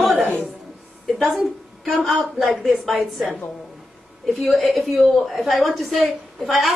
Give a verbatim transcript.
It doesn't come out like this by itself. If you, if you, if I want to say, if I ask